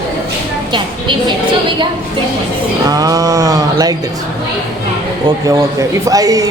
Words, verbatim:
Can we get so we got three points. Ah, like that. Okay, okay. If I